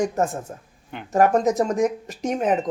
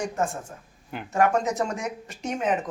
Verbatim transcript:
एक तासाचा, तर आपण त्याच्यामध्ये एक स्टीम ऍड करू.